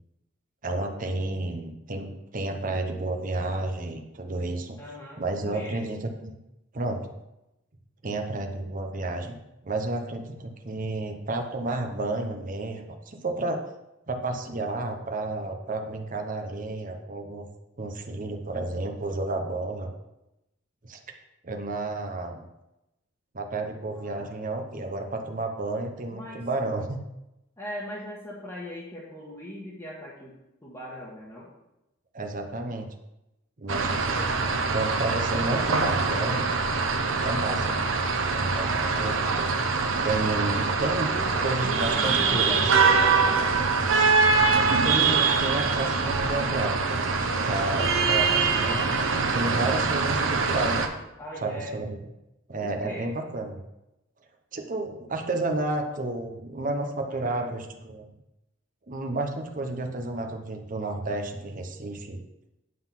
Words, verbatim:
Ela tem, tem, tem a praia de Boa Viagem, tudo isso. Aham, Mas eu conheço. acredito que, pronto, tem a praia de Boa Viagem. Mas eu acredito que para tomar banho mesmo, se for para para passear, para para brincar na areia com, com o filho, por exemplo, jogar bola, é na, na praia de Boa Viagem é ok. Agora, para tomar banho, tem muito Mas, tubarão. é, mas nessa praia aí que é poluída e de ataque o tubarão, né, não? Exatamente. Nessa que você. Então, para você não tomar banho, é massa. É massa. Tem, tem muitas coisas bastante seguras. Infelizmente, tem acesso muito geográfico. Tá? Tem várias coisas culturais, Ah, sabe? é. Sobre, O é, é bem quê? bacana. Tipo, artesanato, manufaturados, tipo, hum, bastante coisa de artesanato de- do Nordeste, de Recife.